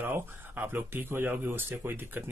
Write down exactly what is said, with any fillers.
आओ, आप लोग ठीक हो जाओगे, उससे कोई दिक्कत नहीं।